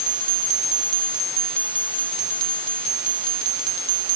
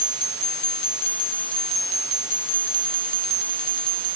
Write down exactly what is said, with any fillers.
(no speech)